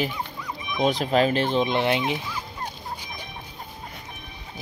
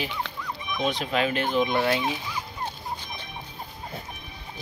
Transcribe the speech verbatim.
Four से five days और लगाएंगे।